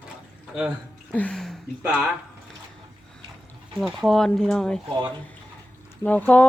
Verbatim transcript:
เออกินปลาเราคอนพี่น้องเลยคอนเราคอน